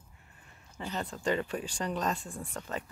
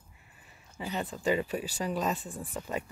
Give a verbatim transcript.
It has up there to put your sunglasses and stuff like that.